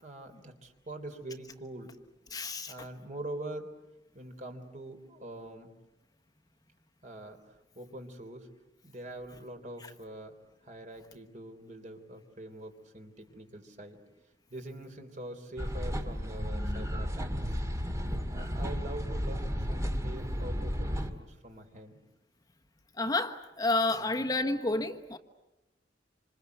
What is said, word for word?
Uh, that part is very cool. And moreover, when come to um, uh, open source, there are a lot of uh, hierarchy to build the uh, frameworks in technical side. These things are safer from our cyber attacks. Uh, I love to learn something o- open source from my hand. Uh-huh. Uh, are you learning coding?